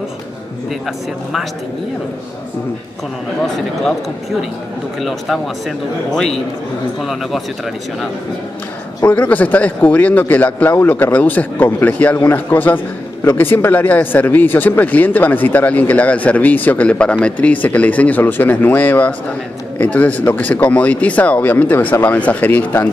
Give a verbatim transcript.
de hacer más dinero uh-huh. con los negocios de cloud computing do que lo estamos haciendo hoy uh-huh. con los negocios tradicionales. Porque creo que se está descubriendo que la cloud lo que reduce es complejidad algunas cosas, pero que siempre el área de servicio, siempre el cliente va a necesitar a alguien que le haga el servicio, que le parametrice, que le diseñe soluciones nuevas. Entonces lo que se comoditiza obviamente va a ser la mensajería instantánea.